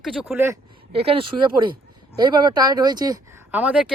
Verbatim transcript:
কিছু খুলে এখানে শুয়ে পড়ি। এইভাবে টায়ার্ড হয়েছি আমাদের